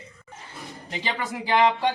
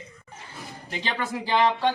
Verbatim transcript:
देखिए प्रश्न क्या है आपका,